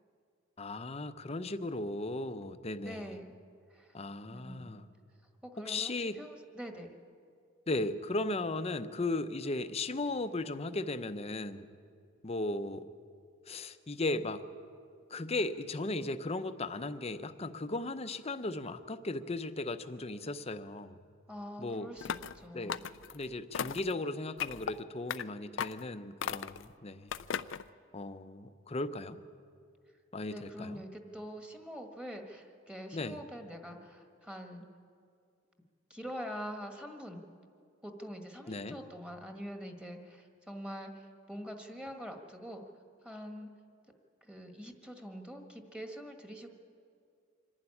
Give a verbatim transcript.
아 그런 식으로. 네네. 네. 음. 아. 어 그러면 혹시 혹시 평소 네네. 네. 그러면은 그 이제 심호흡을 좀 하게 되면은 뭐 이게 막 그게 이 저는 이제 그런 것도 안 한 게 약간 그거 하는 시간도 좀 아깝게 느껴질 때가 종종 있었어요. 아 그럴 뭐 수 있죠. 네. 근데 이제 장기적으로 생각하면 그래도 도움이 많이 되는 그런 네. 어 그럴까요? 많이 네 그럼요. 될까요? 이게 또 심호흡을 이렇게 네. 심호흡에 내가 한 길어야 삼 분 보통 이제 삼십 초 네. 동안 아니면은 이제 정말 뭔가 중요한 걸 앞두고 한 저 그 이십 초 정도 깊게 숨을 들이쉬